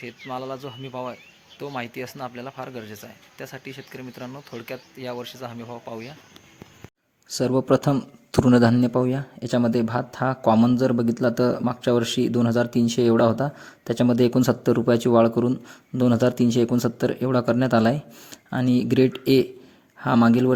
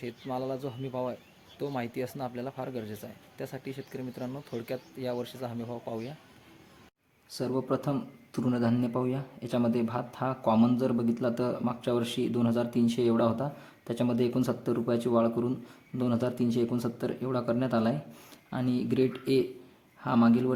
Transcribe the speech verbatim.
शेतमालाला जो हमीभाव आहे तो माहिती असणं आपल्याला फार गरजेचं आहे. त्यासाठी शेतकरी मित्रांनो थोडक्यात या वर्षीचा हमीभाव पाहूया. सर्वप्रथम तृणधान्य पाहूया. याच्यामध्ये भात हा कॉमन जर बघितला तर मागच्या वर्षी दोन हजार तीनशे एवढा होता, त्याच्यामध्ये एकोणसत्तर रुपयाची वाढ करून दोन हजार तीनशे एकोणसत्तर एवढा करण्यात आला आहे. आणि ग्रेड ए हा मागील